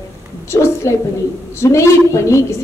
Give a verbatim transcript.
जसलाई पनि जुनै पनि